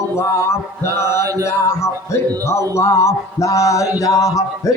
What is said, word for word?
Allah, la ilaha illallah, la ilaha